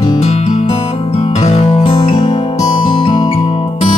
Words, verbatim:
(no speech)